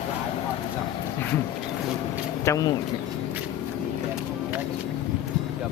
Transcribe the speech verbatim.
จังหมู